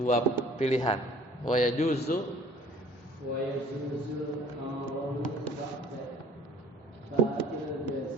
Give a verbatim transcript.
dua pilihan. Wa yajuzu wa yajuzu amrun ba'da ba'da